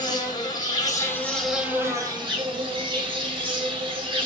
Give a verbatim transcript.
(no speech)